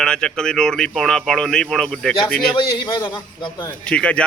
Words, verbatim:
ਚੱਕਣ ਦੀ ਲੋੜ ਨਹੀਂ, ਪਾਉਣਾ ਪਾਲੋ ਨਹੀਂ ਪਾਉਣਾ ਕੋਈ ਦਿੱਕਤ ਹੀ ਨਹੀਂ। ਇਹੀ ਫਾਇਦਾ ਨਾ, ਗੱਲ ਤਾਂ ਹੈ। ਠੀਕ ਹੈ।